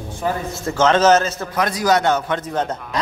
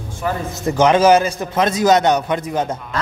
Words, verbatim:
सरी, घर गएर यस्तो फर्जी वादा हो, फर्जी वादा।